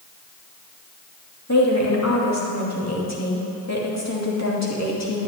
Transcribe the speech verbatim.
Later in August nineteen eighteen, it extended them to eighteen